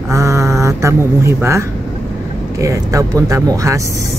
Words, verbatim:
uh, tamu muhibah, okay, ataupun tamu khas